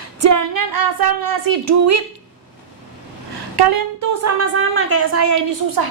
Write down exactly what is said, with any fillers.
Jangan asal ngasih duit. Kalian tuh sama-sama kayak saya ini susah